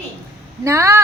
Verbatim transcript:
না